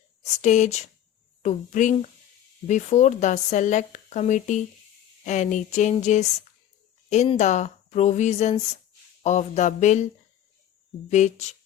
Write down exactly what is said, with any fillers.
stage to bring before the Select Committee any changes in the provisions of the bill which